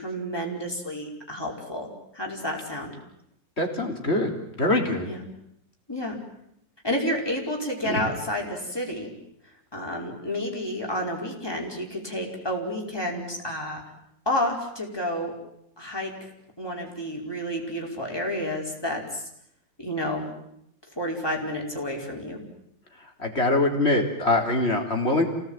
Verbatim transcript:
tremendously helpful. How does that sound? That sounds good. Very good. Yeah. Yeah. And if you're able to get outside the city, um, maybe on a weekend, you could take a weekend uh, off to go hike one of the really beautiful areas that's, you know, forty-five minutes away from you. I got to admit, uh, you know, I'm willing